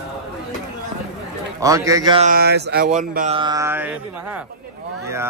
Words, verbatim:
Okay guys, I won by. Yeah.